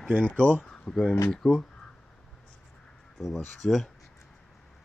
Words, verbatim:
Okienko w gołębniku. Zobaczcie.